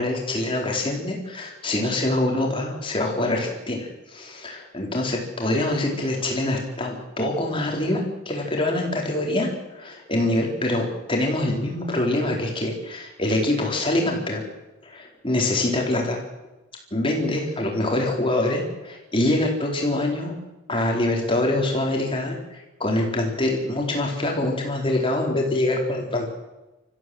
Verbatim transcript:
el chileno que asciende, si no se va a Europa, se va a jugar a Argentina. Entonces, podríamos decir que la chilena está un poco más arriba que la peruana en categoría, en nivel, pero tenemos el mismo problema, que es que el equipo sale campeón, necesita plata, vende a los mejores jugadores y llega el próximo año a Libertadores o Sudamericana con el plantel mucho más flaco, mucho más delgado, en vez de llegar con el plantel